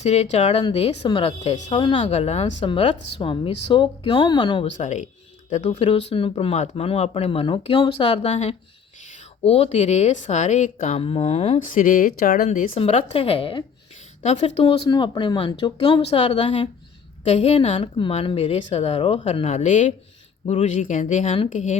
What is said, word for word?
ਸਿਰੇ ਚਾੜਨ ਦੇ ਸਮਰੱਥ ਹੈ। ਸਭਨਾਂ ਗੱਲਾਂ ਸਮਰੱਥ ਸੁਆਮੀ ਸੋ ਕਿਉਂ ਮਨੋਂ ਵਿਸਾਰੇ। ਤਾਂ ਤੂੰ ਫਿਰ ਉਸ ਨੂੰ ਪਰਮਾਤਮਾ ਨੂੰ ਆਪਣੇ ਮਨੋਂ ਕਿਉਂ ਵਿਸਾਰਦਾ ਹੈ। ਉਹ ਤੇਰੇ ਸਾਰੇ ਕੰਮ ਸਿਰੇ ਚਾੜਨ ਦੇ ਸਮਰੱਥ ਹੈ, ਤਾਂ ਫਿਰ ਤੂੰ ਉਸ ਨੂੰ ਆਪਣੇ ਮਨ 'ਚੋਂ ਕਿਉਂ ਵਿਸਾਰਦਾ ਹੈ। ਕਹੇ ਨਾਨਕ ਮਨ ਮੇਰੇ ਸਦਾ ਰੋ ਹਰਨਾਲੇ। ਗੁਰੂ ਜੀ ਕਹਿੰਦੇ ਹਨ ਕਿ